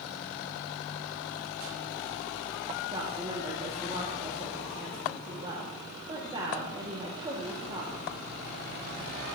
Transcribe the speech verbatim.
Stop. Remember, there's a lot of pressure. Yes, do well. Foot down, letting my toes drop.